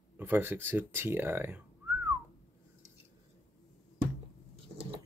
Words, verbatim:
five sixty Ti.